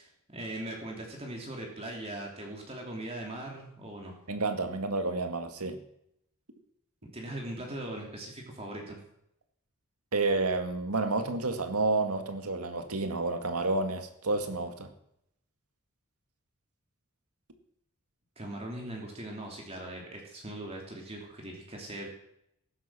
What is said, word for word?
Eh, me comentaste también sobre playa. ¿Te gusta la comida de mar o no? Me encanta, me encanta la comida de mar, sí. ¿Tienes algún plato en específico favorito? Eh, bueno, me gusta mucho el salmón, me gusta mucho el langostino, bueno, camarones, todo eso me gusta. Camarones y langostinos. No, sí, claro. eh, Estos son los lugares turísticos que tienes que hacer